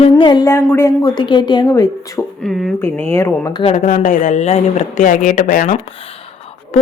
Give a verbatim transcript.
അങ്ങ് എല്ലാം കൂടി അങ്ങ് കുത്തിക്കയറ്റി അങ്ങ് വെച്ചു. പിന്നെ ഈ റൂമൊക്കെ കിടക്കുന്നുണ്ട്, ഇതെല്ലാം ഇനി വൃത്തിയാക്കിയിട്ട് വേണം